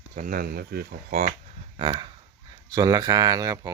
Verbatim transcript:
ส่วนนั้นก็คือของคออ่าส่วนราคานะครับของ